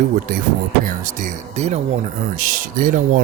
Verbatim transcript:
do what they foreparents did. They don't want to earn shit. They don't want